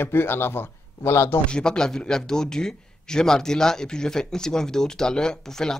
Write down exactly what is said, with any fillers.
un peu en avant. Voilà, donc je veux pas que la, la vidéo dure. Je vais m'arrêter là et puis je vais faire une seconde vidéo tout à l'heure pour faire la